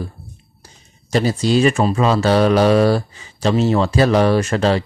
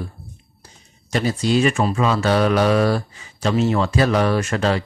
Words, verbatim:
cho nên chỉ cho trồng plant là cho mình nhỏ thiết là sẽ đợi